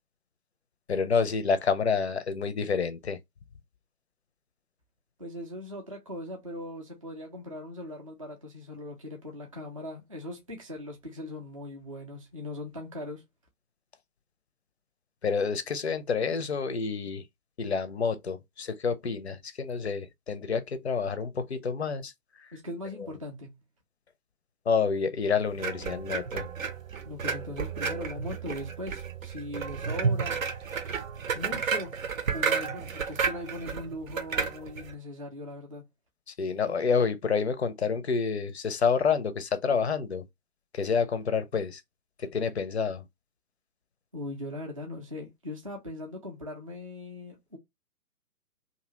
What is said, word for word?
Pero no, sí, la cámara es muy diferente. Pues eso es otra cosa, pero se podría comprar un celular más barato si solo lo quiere por la cámara. Esos píxeles, los píxeles son muy buenos y no son tan caros. Pero es que estoy entre eso y, y la moto. ¿Usted qué opina? Es que no sé, tendría que trabajar un poquito más. Es que es más importante. O i- ir a la universidad en moto. No, pues entonces primero la moto y después, si le sobra mucho, el iPhone, porque es que el iPhone es un lujo muy necesario, la verdad. Sí, no, y hoy por ahí me contaron que se está ahorrando, que está trabajando. ¿Qué se va a comprar, pues? ¿Qué tiene pensado? Uy, yo la verdad no sé. Yo estaba pensando comprarme